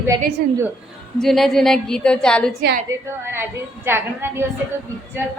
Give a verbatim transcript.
બેઠી છું જો જૂના જૂના ગીતો ચાલુ છે આજે તો. અને આજે જાગરણના દિવસે તો પિક્ચર